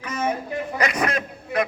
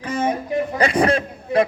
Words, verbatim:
to accept the